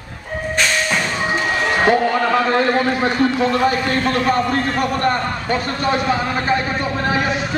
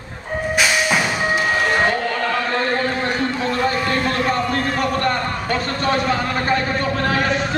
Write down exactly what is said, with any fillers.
Volgende, dan gaan we helemaal mis met Koen van der Wijk, een van de favorieten van vandaag. Op zijn thuisbaan en dan kijken we toch weer naar je.